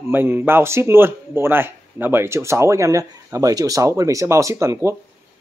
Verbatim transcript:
mình bao ship luôn. Bộ này là bảy triệu sáu anh em nhé, là bảy triệu sáu, bên mình sẽ bao ship toàn quốc.